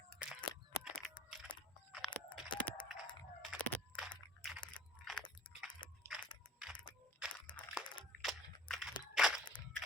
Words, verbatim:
(no speech)